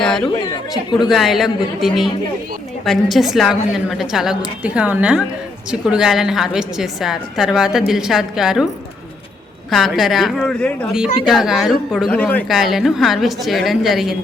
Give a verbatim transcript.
గారు చిక్కుడుగాయల గుత్తిని బంచెస్ లాగా ఉందన్నమాట, చాలా గుత్తిగా ఉన్న చిక్కుడుగాయలను హార్వెస్ట్ చేశారు. తర్వాత దిల్షాద్ గారు కాకర, దీపిక గారు పొడుగు వంకాయలను హార్వెస్ట్ చేయడం జరిగింది.